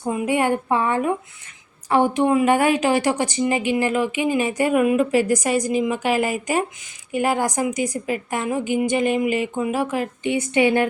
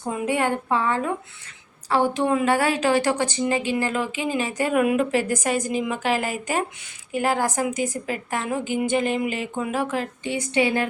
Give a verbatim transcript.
తీసుకోండి. అది పాలు అవుతూ ఉండగా ఇటు అయితే ఒక చిన్న గిన్నెలోకి నేనైతే రెండు పెద్ద సైజు నిమ్మకాయలు అయితే ఇలా రసం తీసి పెట్టాను. గింజలు ఏం లేకుండా ఒక టీ స్టెయినర్